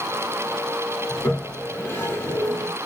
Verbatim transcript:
(no speech)